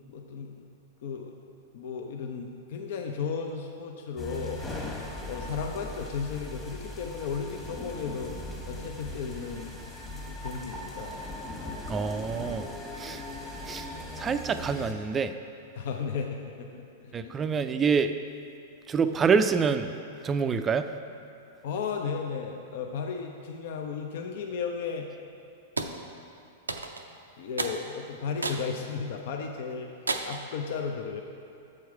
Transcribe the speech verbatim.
어떤 그 뭐 이런 굉장히 좋은 스포츠로 어, 사랑받죠. 전 세계적으로. 그렇기 때문에 올림픽 종목에도 채택되어 있는 종목입니다. 어, 살짝 감이 왔는데. 아, 네. 네. 그러면 이게 주로 발을 쓰는 종목일까요? 어, 네, 네. 어, 발이 중요하고 이 경기명에 예, 발이 들어가 있습니다. 발이 제일 앞 글자로 들어가요.